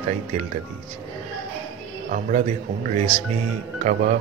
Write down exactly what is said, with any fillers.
তাই তেলটা দিয়েছি। আমরা দেখুন রেশমি কাবাব